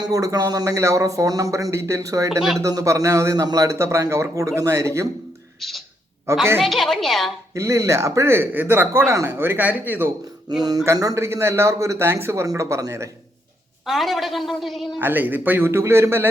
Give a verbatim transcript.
കൊടുക്കണമെന്നുണ്ടെങ്കിൽ അവരുടെ ഫോൺ നമ്പറും ഡീറ്റെയിൽസും ആയിട്ട് എൻ്റെ അടുത്തൊന്ന് പറഞ്ഞാൽ മതി. നമ്മൾ അടുത്ത പ്രാങ്ക് അവർക്ക് കൊടുക്കുന്നതായിരിക്കും. ഓക്കെ, ഇല്ല ഇല്ല അപ്പോഴ് ഇത് റെക്കോർഡാണ്. ഒരു കാര്യം ചെയ്തോ, കണ്ടോണ്ടിരിക്കുന്ന എല്ലാവർക്കും ഒരു താങ്ക്സ് പറഞ്ഞുകൂടെ പറഞ്ഞേരെ. അല്ല ഇതിപ്പോ യൂട്യൂബിൽ വരുമ്പോ